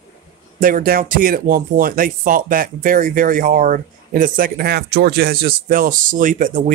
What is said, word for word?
They were down ten at one point. They fought back very, very hard. In the second half, Georgia has just fell asleep at the wheel.